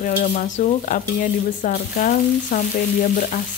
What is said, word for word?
Udah udah masuk, apinya dibesarkan sampai dia berasap.